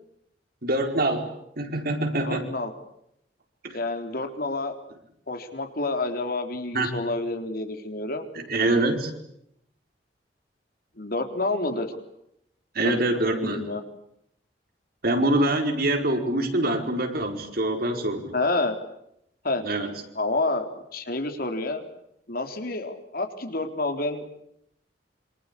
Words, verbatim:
Dört nal. Dört nal. Yani dört nala koşmakla acaba bir ilgisi olabilir mi diye düşünüyorum. Evet. Dört nal mıdır? Evet, evet, dört nal. Ben bunu daha önce bir yerde okumuştum da aklımda kalmış. Cevapları sordum. He. Evet. Evet. Ama şey bir soru ya. Nasıl bir at ki dört nal? Ben